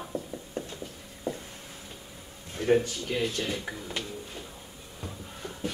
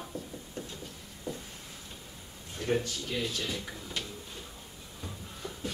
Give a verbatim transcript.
이런 이게 이제 그